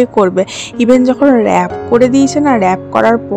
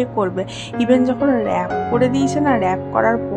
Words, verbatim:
করবে। ইভেন যখন র্যাপ করে দিয়েছে না, র্যাপ করার